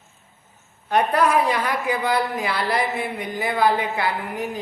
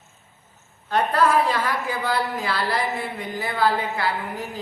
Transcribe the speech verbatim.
अतः यहाँ केवल न्यायालय में मिलने वाले कानूनी